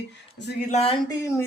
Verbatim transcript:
అసలు ఇలాంటివి